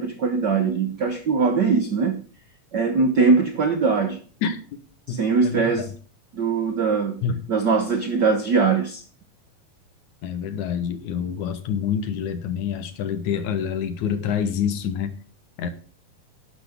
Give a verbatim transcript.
de qualidade ali. Porque acho que o hobby é isso, né? É um tempo de qualidade, sem o estresse do, da, das nossas atividades diárias. É verdade. Eu gosto muito de ler também. Acho que a leite- a leitura traz isso, né? É,